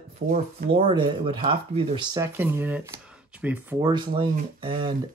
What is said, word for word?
For Florida, it would have to be their second unit, which would be Forsling and